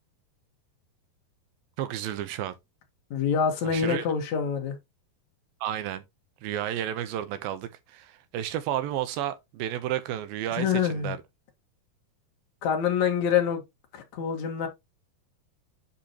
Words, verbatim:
Çok üzüldüm şu an. Rüyasına yine Aşırı kavuşamadı. aynen. Rüyayı elemek zorunda kaldık. Eşref abim olsa beni bırakın rüyayı seçin der. Karnından giren o kıvılcımlar.